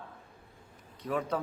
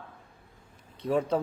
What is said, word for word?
কি করতাম